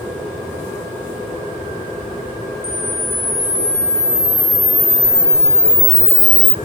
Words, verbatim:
(no speech)